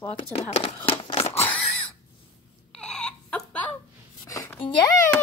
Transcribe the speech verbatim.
Walk into the house. Yay!